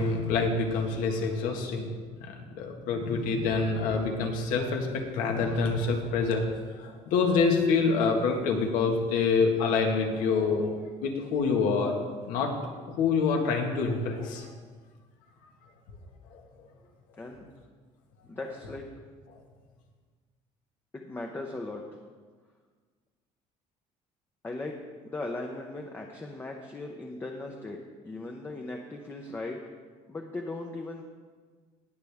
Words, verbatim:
life becomes less exhausting, and uh, productivity then uh, becomes self-respect rather than self-pressure. Those days feel uh, productive because they align with you, with who you are, not who you are trying to impress. And that's like, it matters a lot. I like the alignment when action match your internal state. Even the inactive feels right, but they don't even